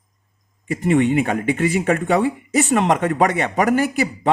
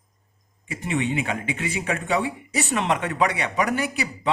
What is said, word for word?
कितनी हुई निकाली, डिक्रीजिंग इक्वल टू क्या हुई, इस नंबर का जो बढ़ गया, बढ़ने के बाद